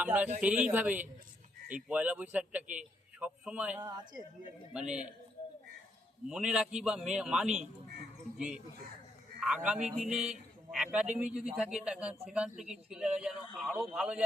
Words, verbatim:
আমরা সেইভাবে এই পয়লা বৈশাখটাকে সবসময় মানে মনে রাখি বা মানি যে আগামী দিনে একাডেমি যদি থাকে সেখান থেকে ছেলেরা যেন আরো ভালো